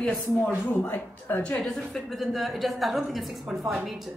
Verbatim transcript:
A small room. I, uh, Jay, does it fit within the? It does. I don't think it's six point five meters.